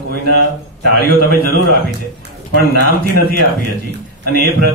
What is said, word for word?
કોઈના તાળીઓ તમે જરૂર આપી છે પણ નામથી નથી આપી હજી, અને એ